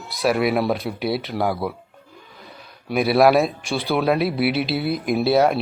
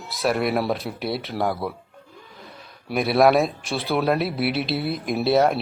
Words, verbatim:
Survey number fifty eight Nagole. మీరు ఇలానే చూస్తూ ఉండండి బీడీటీవీ ఇండియా.